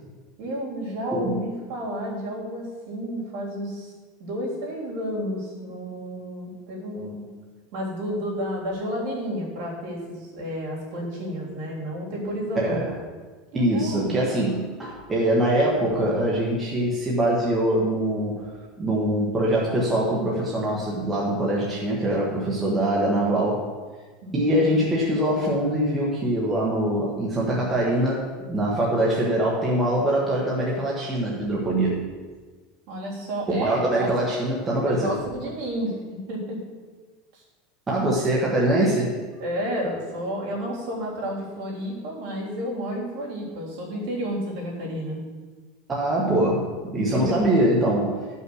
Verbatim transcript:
Eu já ouvi falar de algo assim faz uns dois, três anos. No, teve um, mas do, do- da, da geladeirinha para ter esses, é, as plantinhas, né? Não o temporizador. Isso, que Legal. assim, é, na época a gente se baseou no, num projeto pessoal que um professor nosso lá do colégio tinha, que era professor da área naval, e a gente pesquisou a fundo e viu que lá no, em Santa Catarina, na Faculdade Federal, tem o maior laboratório da América Latina de hidroponia. Olha só, O maior da é, América próximo, Latina está no Brasil. próximo de mim. Ah, você é catarinense? É, eu sou, eu não sou natural de Floripa, mas eu moro em Floripa. Eu sou do interior de Santa Catarina. Ah, pô, isso eu não sabia, então.